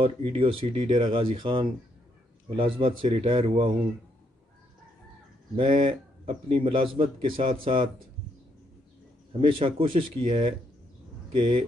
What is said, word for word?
और E D O C D डेरा गाजी खान मुलाजमत से retire हुआ हूँ। मैं अपनी मुलाजमत के साथ साथ हमेशा कोशिश की है कि